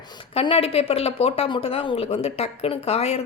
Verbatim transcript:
கண்ணாடி பேப்பரில் போட்டால் மட்டும் தான் உங்களுக்கு வந்து டக்குன்னு காயறது